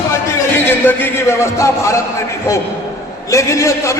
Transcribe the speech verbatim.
जिंदगी की व्यवस्था भारत में भी हो, लेकिन ये तभी